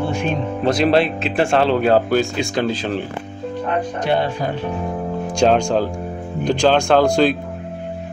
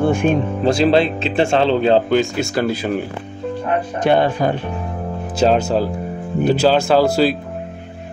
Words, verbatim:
वसीम वसीम भाई, कितने साल हो गया आपको इस इस कंडीशन में? चार साल चार साल तो चार साल से